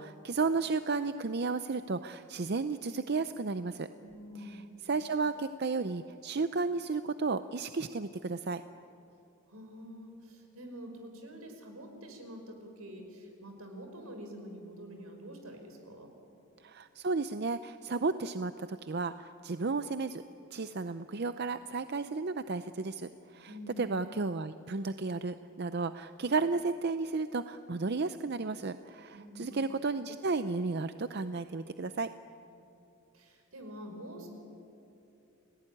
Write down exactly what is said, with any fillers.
既存の習慣に組み合わせると自然に続けやすくなります。最初は結果より習慣にすることを意識してみてください。あーでも途中でサボってしまった時、また元のリズムに戻るにはどうしたらいいですか？そうですね。サボってしまった時は自分を責めず、小さな目標から再開するのが大切です。うん。例えば今日はいっぷんだけやるなど気軽な設定にすると戻りやすくなります。う続けることに自体に意味があると考えてみてください。ではもう